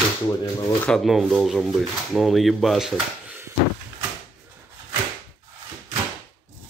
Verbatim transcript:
сегодня на выходном должен быть, но он ебашит.